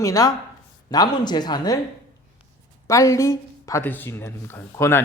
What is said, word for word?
이나 남은 재산을 빨리 받을 수 있는 권한.